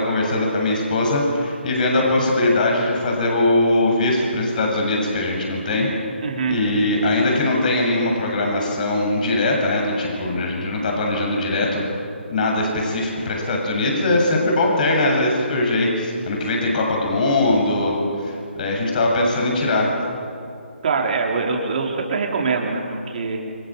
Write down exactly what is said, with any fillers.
conversando com a minha esposa e vendo a possibilidade de fazer o visto para os Estados Unidos, que a gente não tem. Uhum. E ainda que não tenha nenhuma programação direta, né, do tipo, a gente não está planejando direto nada específico para os Estados Unidos, é sempre bom ter, né, às vezes surge, ano que vem tem Copa do Mundo, daí a gente estava pensando em tirar. Claro, é, eu, eu sempre recomendo, né, porque